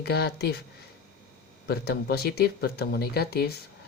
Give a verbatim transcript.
negatif. Bertemu positif, bertemu negatif,